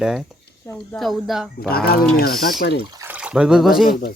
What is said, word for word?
आठ आहेत चौदा. बस बस बस